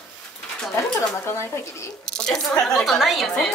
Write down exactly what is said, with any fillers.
誰かが泣かない限りそんなことないよね。